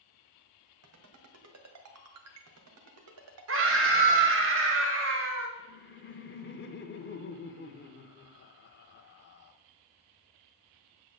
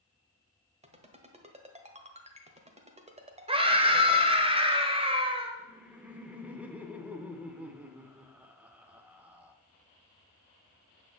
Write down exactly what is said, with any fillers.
(no speech)